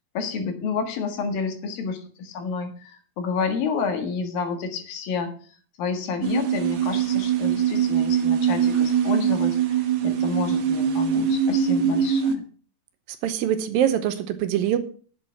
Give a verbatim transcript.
Спасибо. Ну, вообще, на самом деле, спасибо, что ты со мной поговорила и за вот эти все твои советы. Мне кажется, что действительно, если начать их использовать, это может мне помочь. Спасибо большое. Спасибо тебе за то, что ты поделил